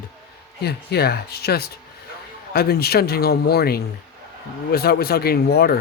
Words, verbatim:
Yeah, yeah, it's just I've been shunting all morning without without getting water.